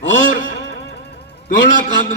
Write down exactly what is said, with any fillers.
और कोड़ा कंद